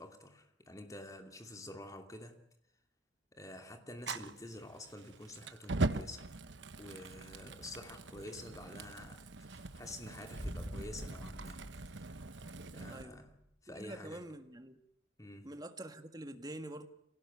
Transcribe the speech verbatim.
اكتر. يعني انت بتشوف الزراعة وكده، آه، حتى الناس اللي بتزرع اصلا بيكون صحتهم كويسة، والصحة كويسة بعدها حاسس ان حياتك تبقى كويسة نوعا ما. ايوه، آه، في اي الدنيا كمان حاجة. من يعني مم. من اكتر الحاجات اللي بتضايقني برضه